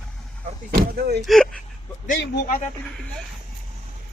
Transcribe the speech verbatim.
Artista daw eh. Hindi, yung buka natin yung tingnan.